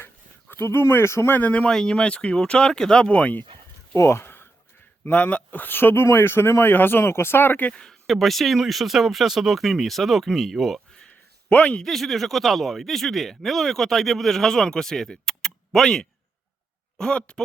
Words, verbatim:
Хто думає, що в мене немає німецької вовчарки, да, Боні? О, на, на, що думає, що немає газонокосарки, басейну і що це взагалі садок не мій. Садок мій, о. Боні, йди сюди вже кота лови, йди сюди. Не лови кота, йди будеш газон косити. Боні! От